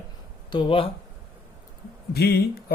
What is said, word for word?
तो वह भी